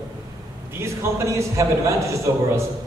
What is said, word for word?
These companies have advantages over us